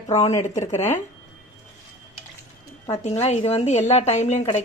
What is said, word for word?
PRAN எடுத்துருக்கிறேன். பார்த்தீங்களா, இது வந்து எல்லா டைம்லையும் கிடைக்கும்.